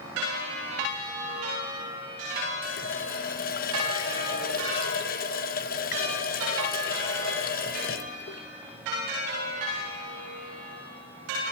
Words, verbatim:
(no speech)